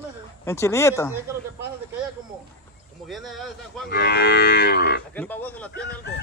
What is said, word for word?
En Chilillito. Es que lo que pasa es que ella como, como viene allá de San Juan, aquel baboso la tiene algo.